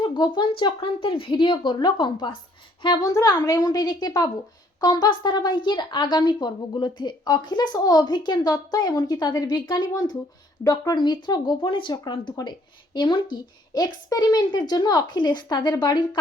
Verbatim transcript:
গোপন চক্রান্তের ভিডিও করলো কম্পাস। হ্যাঁ বন্ধুরা, আমরা এমনটাই দেখতে পাবো কম্পাস ধারাবাহিকের আগামী পর্বগুলোতে। অখিলেশ ও অভিজ্ঞান দত্ত এমনকি তাদের বিজ্ঞানী বন্ধু ডক্টর মিত্র গোপনে চক্রান্ত করে। এমনকি এক্সপেরিমেন্টের জন্য অখিলেশ তাদের বাড়ির